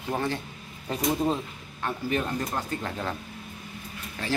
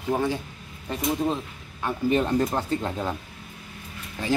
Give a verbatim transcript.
Tuang aja. Eh tunggu tunggu, ambil ambil plastik lah dalam. Kayaknya